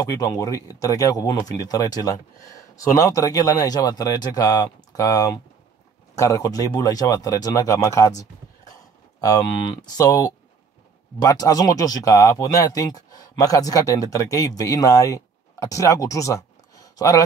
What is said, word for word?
kuitwa ngori track yako bono pfi ndi threat lani. So now track lani aisha ba threat ka ka ka record label aisha ba threat na ka makadzi. Um so but azongo tosvika hapo, then I think makadzi kataende track ibve inai atiri akuthusa. So